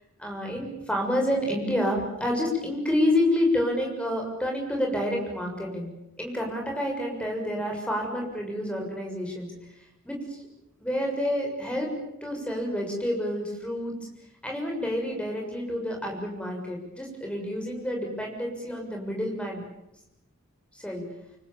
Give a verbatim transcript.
Uh, in farmers in India are just increasingly turning uh, turning to the direct marketing. In Karnataka, I can tell there are farmer produce organizations, which where they help to sell vegetables, fruits, and even dairy directly to the urban market, just reducing the dependency on the middleman s- sell.